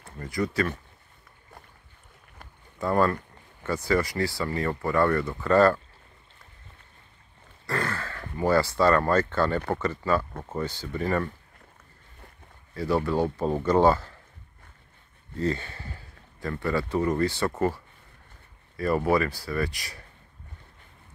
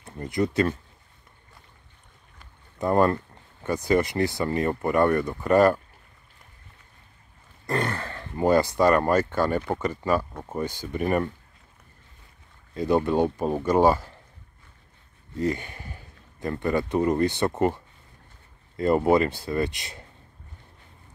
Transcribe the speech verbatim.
Međutim, taman kad se još nisam ni oporavio do kraja, moja stara majka, nepokretna, o kojoj se brinem, je dobila upalu grla i temperaturu visoku. Evo, borim se već